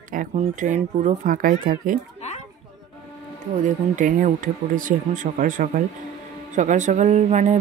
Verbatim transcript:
এখন ট্রেন পুরো ফাঁকাই থাকে। তো দেখুন ট্রেনে উঠে পড়েছি এখন সকাল সকাল সকাল সকাল মানে